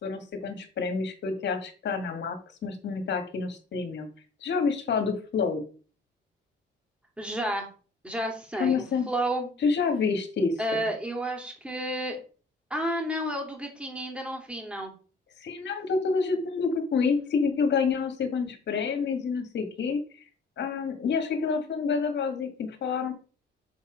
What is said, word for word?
Eu não sei quantos prémios, que eu até acho que está na Max, mas também está aqui no Streamio. Tu já ouviste falar do Flow? Já, já sei. Como O assim? Flow, Tu já viste isso? ah, eu acho que. Ah, não, é o do gatinho, ainda não vi, não. Sim, não, está toda a gente maluca com isso, e que aquilo ganhou não sei quantos prémios e não sei o quê. Ah, e acho que aquilo é um filme bem da básico, tipo, falaram